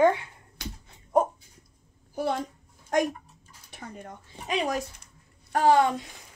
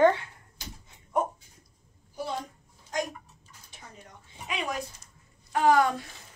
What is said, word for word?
Oh, hold on. I turned it off. Anyways, um,